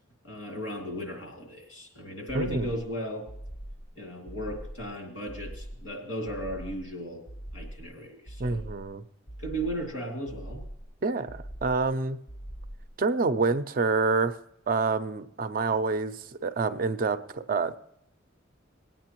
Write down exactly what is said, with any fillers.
uh, around the winter holidays. I mean, if everything goes well, you know, work, time, budgets, that those are our usual itineraries. Mm-hmm. Could be winter travel as well. Yeah. Um, during the winter, um, um, I always um, end up uh,